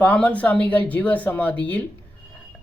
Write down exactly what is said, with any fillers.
பாமன் சாமிகள் ஜீவசமாதியில்